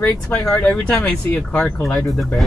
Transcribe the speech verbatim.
breaks my heart every time I see a car collide with the barrier.